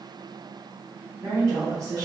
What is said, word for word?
Mary Jo lives